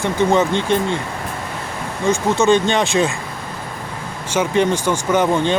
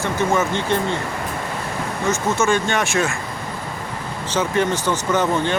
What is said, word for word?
Jestem tym ławnikiem i no już półtorej dnia się szarpiemy z tą sprawą, nie?